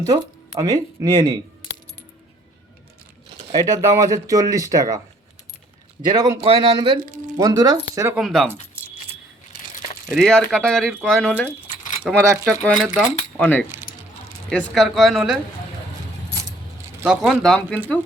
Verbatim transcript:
তো আমি নিয়ে নিই। এটার দাম আছে চল্লিশ টাকা। যেরকম কয়েন আনবেন বন্ধুরা সেরকম দাম। রিয়ার ক্যাটাগরির কয়েন হলে তোমার একটা কয়েনের দাম অনেক, স্কার কয়েন হলে তখন দাম কিন্তু